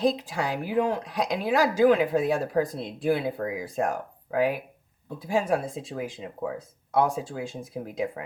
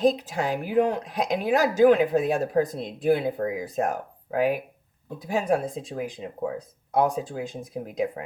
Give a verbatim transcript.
take time. You don't, ha- and you're not doing it for the other person. You're doing it for yourself, right? It depends on the situation, of course. All situations can be different.